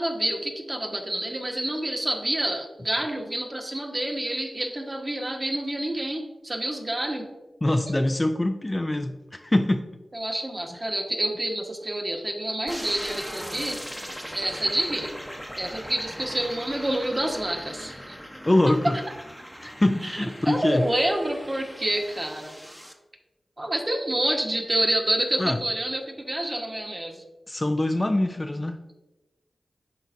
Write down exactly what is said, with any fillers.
ver o que que estava batendo nele, mas ele não via, ele só via galho vindo para cima dele, e ele, ele tentava virar, ver e não via ninguém, só via os galhos. Nossa, deve ser o Curupira mesmo. Eu acho massa, cara, eu, eu pego nessas teorias. Teve uma mais doida que eu vi, essa é de rir. Essa que diz que o ser humano evoluiu das vacas. Ô, louco. Por quê? Eu não lembro por quê, cara. Ah, mas tem um monte de teoria doida que eu fico ah. olhando e eu fico viajando na maionese. São dois mamíferos, né?